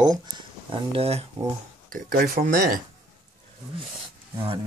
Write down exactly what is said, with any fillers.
and uh, we'll go from there. Right.